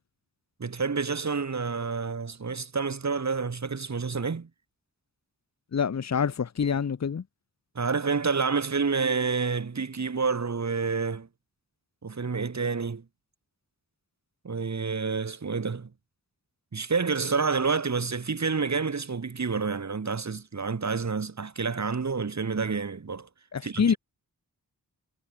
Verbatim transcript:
بتحب جاسون آه، اسمه ايه ستامس ده، ولا مش فاكر اسمه جاسون ايه؟ لا مش عارفه، احكي لي عنه كده. عارف انت اللي عامل فيلم آه، بي كيبر و... وفيلم ايه تاني، واسمه ايه ده؟ مش فاكر الصراحة دلوقتي، بس في فيلم جامد اسمه بي كيبر، يعني لو انت عايز، لو انت عايز احكي لك عنه، الفيلم ده جامد برضه. في احكي لي.